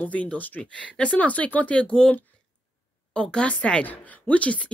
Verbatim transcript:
movie industry. That's not so you can't go Oga side, which is